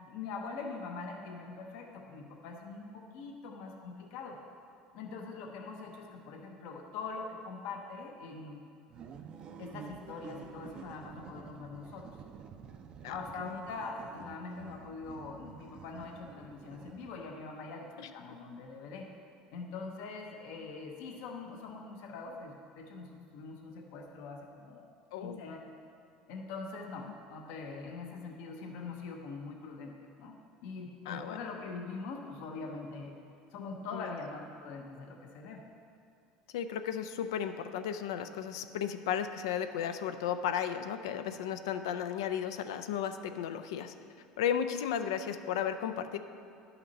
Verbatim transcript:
Mi abuela y mi mamá la entienden perfecto, con mi papá es un poquito más complicado. Entonces, lo que hemos hecho es que, por ejemplo, todo lo que comparte en estas historias y todo eso nada más lo podemos ver nosotros. Hasta ahorita, afortunadamente, no ha podido, mi papá no ha hecho transmisiones en vivo y a mi mamá ya le explicamos dónde D V D. Entonces, eh, sí, son, somos muy cerrados. De hecho, nosotros tuvimos un secuestro hace como quince años. Entonces, no, no te, en ese sentido siempre hemos sido como muy prudentes, ¿no? Y pues, ah, bueno, lo que vivimos, pues obviamente somos todavía más prudentes de lo que se debe. Sí, creo que eso es súper importante, es una de las cosas principales que se debe de cuidar, sobre todo para ellos, ¿no? Que a veces no están tan añadidos a las nuevas tecnologías. Pero muchísimas gracias por haber compartido